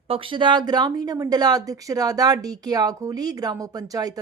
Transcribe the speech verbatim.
ಪಕ್ಷದ ಗ್ರಾಮೀಣ ಮಂಡಲ ಅಧ್ಯಕ್ಷರಾದ ಡಿಕೆ ಆಘೋಲಿ, ಗ್ರಾಮ ಪಂಚಾಯತ್